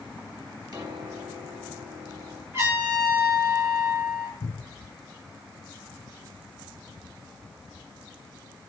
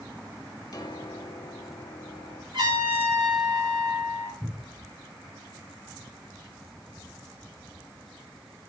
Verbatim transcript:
(no speech)